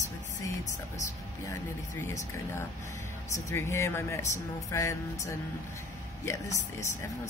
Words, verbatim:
with Seeds. That was, yeah, nearly three years ago now. So through him I met some more friends, and yeah, this is everyone's